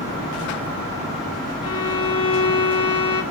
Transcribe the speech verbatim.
(no speech)